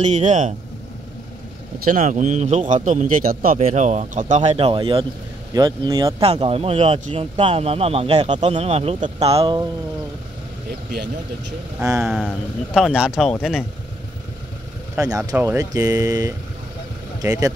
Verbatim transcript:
đi thế chứ nào cũng lúc họ tôi mình chơi chợ to về thôi họ to hay thôi giờ giờ giờ thang cõi mà giờ chỉ trong ta mà mà mà cái họ to nữa mà lúc ta tao à thao nhà thầu thế này thao nhà thầu thế chị chị